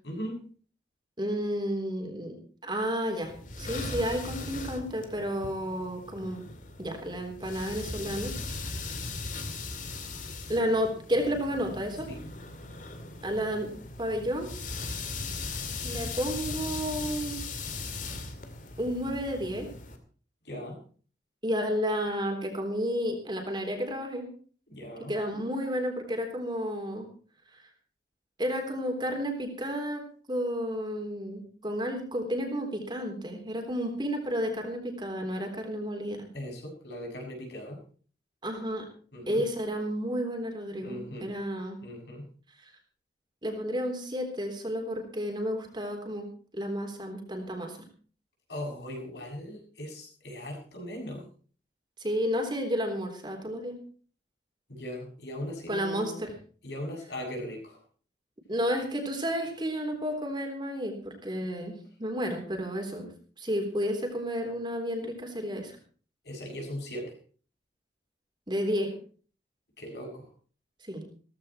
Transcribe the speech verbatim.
Ujú. Mm, ah, ya. Sí, sí, hay contrincante, pero como, ya, la empanada venezolana. La no, ¿quieres que le ponga nota a eso? Sí. A la pabellón le pongo un nueve de diez. Ya, Y a la que comí en la panadería que trabajé, que ya. queda muy buena porque era como, era como carne picada con, con algo, tiene como picante. Era como un pino, pero de carne picada, no era carne molida. Eso, la de carne picada. Ajá, Ujú, esa era muy buena, Rodrigo. ujú, Era, ujú. le pondría un siete solo porque no me gustaba como la masa, tanta masa. Oh, igual es, es harto menos. Sí, no, sí, yo la almorzaba todos los días. Ya, y aún así Con la no. Monster. Y aún así. Ah, qué rico. No, es que tú sabes que yo no puedo comer maíz porque me muero, pero eso, si pudiese comer una bien rica sería esa. Esa, y es un siete. De diez, Qué loco. sí.